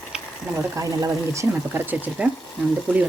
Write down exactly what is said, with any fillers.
நம்மளோட காய் நல்லா வதங்கிடுச்சு. நம்ம இப்போ கரைச்சி வச்சுருக்கேன் அந்த புளி